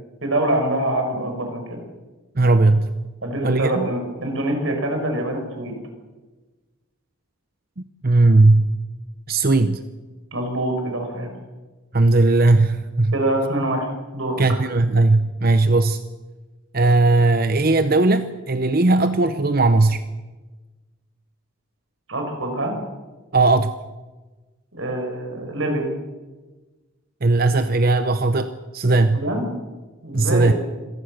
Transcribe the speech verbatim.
في دولة عندها عدد أكبر من كده. نهار ابيض. أديك قال لي اختيارات: كده. إندونيسيا، كندا، اليابان، السويد. امم السويد. مظبوط، كده صحيح. الحمد لله. كده اتنين واحد، كده دورك. اتنين واحد، ايوه ماشي. بص، آه ايه هي الدولة اللي ليها أطول حدود مع مصر؟ أدخل ها؟ اه أطول. آه، ليبيا. للأسف إجابة خاطئة. السودان. السودان. ازاي؟ السودان.